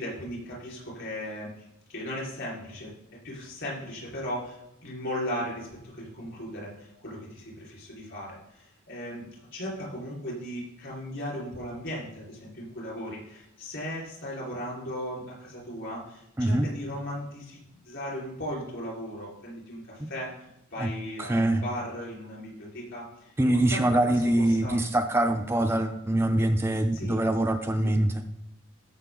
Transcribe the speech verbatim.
E quindi capisco che che non è semplice, è più semplice però il mollare rispetto che il concludere quello che ti sei prefisso di fare. Ehm, cerca comunque di cambiare un po' l'ambiente, ad esempio, in cui lavori. Se stai lavorando a casa tua, cerca Mh-mh. di romanticizzare un po' il tuo lavoro, prenditi un caffè, vai in un Okay. bar, in una biblioteca, in Quindi modo dici tale che magari questo di di possa staccare un po' dal mio ambiente dove sì. lavoro attualmente.